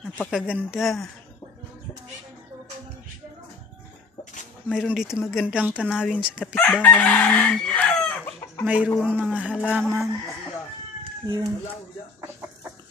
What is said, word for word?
Napakaganda. Mayroon dito magandang tanawin sa kapitbahay namin. Mayroon mga halaman. Yun.